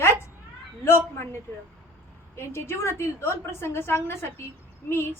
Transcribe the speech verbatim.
लोकमान्य टिळक यांच्या जीवनातील दोन प्रसंग सांगण्यासाठी मी